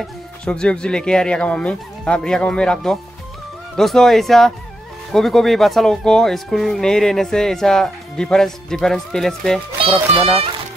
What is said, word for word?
सब्जी वब्जी लेके आ रिया का मम्मी। हाँ रिया का मम्मी रख दो। दोस्तों ऐसा कभी कभी बच्चा लोगों को स्कूल नहीं रहने से ऐसा डिफरेंस डिफरेंस प्लेस पे थोड़ा घुमाना